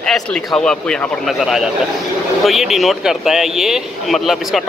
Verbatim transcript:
S लिखा हुआ आपको यहाँ पर नज़र आ जाता है। तो ये डिनोट करता है, ये मतलब इसका